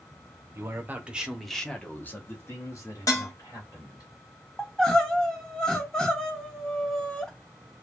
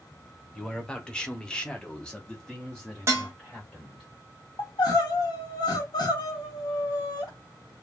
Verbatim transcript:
You are about to show me shadows of the things that have not happened.